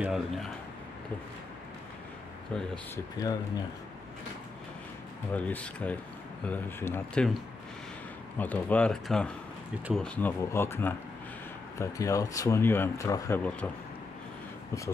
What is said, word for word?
Sypialnia. Tu, to jest sypialnia. Walizka leży na tym. Ładowarka. I tu znowu okna. Tak ja odsłoniłem trochę, bo to, bo to